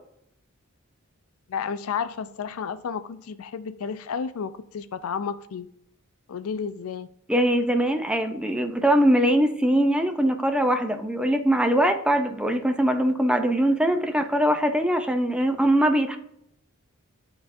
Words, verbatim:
لا مش عارفة الصراحة، أنا أصلا ما كنتش بحب التاريخ قوي فما كنتش بتعمق فيه. قوليلي ازاي. يعني زمان آه، طبعا من ملايين السنين يعني كنا قارة واحدة، وبيقول لك مع الوقت بعد، بيقول لك مثلا برضه ممكن بعد مليون سنة ترجع قارة واحدة تاني، عشان هما